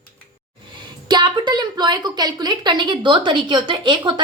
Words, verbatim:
capital employ को calculate करने के दो तरीके होते हैं, एक होता